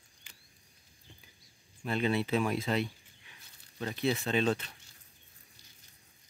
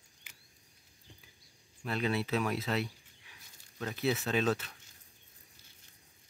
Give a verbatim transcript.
el granito de maíz ahí. Por aquí debe estar el otro.